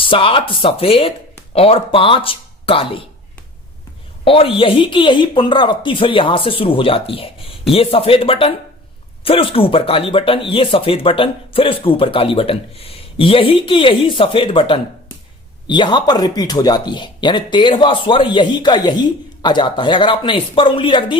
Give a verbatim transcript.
सात सफेद और पांच काले, और यही की यही पुनरावृत्ति फिर यहां से शुरू हो जाती है। ये सफेद बटन, फिर उसके ऊपर काली बटन, ये सफेद बटन, फिर उसके ऊपर काली बटन, यही की यही सफेद बटन यहां पर रिपीट हो जाती है, यानी तेरहवां स्वर यही का यही आ जाता है। अगर आपने इस पर उंगली रख दी